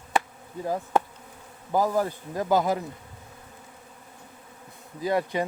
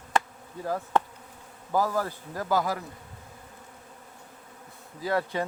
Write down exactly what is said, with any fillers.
Biraz bal var üstünde. Baharın diğer kendi